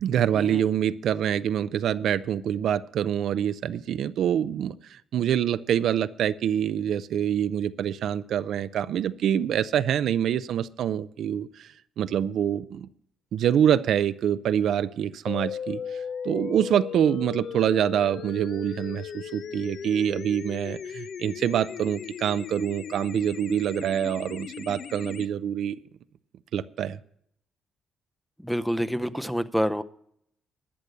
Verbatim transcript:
घर वाले ये उम्मीद कर रहे हैं कि मैं उनके साथ बैठूँ, कुछ बात करूँ और ये सारी चीज़ें। तो म मुझे लग कई बार लगता है कि जैसे ये मुझे परेशान कर रहे हैं काम में, जबकि ऐसा है नहीं। मैं ये समझता हूँ कि मतलब वो ज़रूरत है एक परिवार की, एक समाज की। तो उस वक़्त तो मतलब थोड़ा ज़्यादा मुझे वो उलझन महसूस होती है कि अभी मैं इनसे बात करूँ कि काम करूँ, काम भी ज़रूरी लग रहा है और उनसे बात करना भी ज़रूरी लगता है। बिल्कुल, देखिए बिल्कुल समझ पा रहा हूँ।